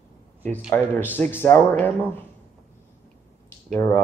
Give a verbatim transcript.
is either Sig Sauer ammo. They're uh,